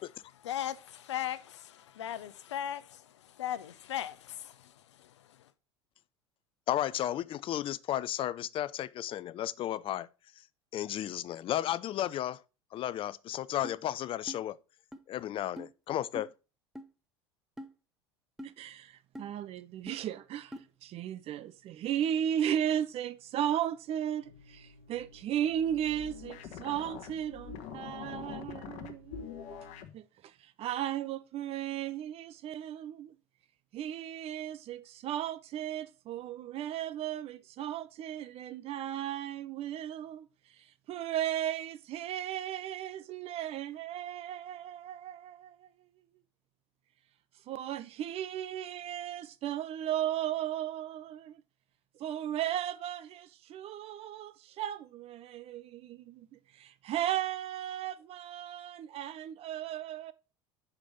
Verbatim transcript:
That's facts. That is facts. That is facts. All right, y'all. We conclude this part of service. Steph, take us in there. Let's go up high in Jesus' name. Love. I do love y'all. I love y'all. But sometimes the apostle got to show up every now and then. Come on, Steph. Hallelujah. Jesus. He is exalted. The King is exalted on high. I will praise him. He is exalted, forever exalted, and I will praise his name. For he is the Lord, forever his truth shall reign. Heaven and earth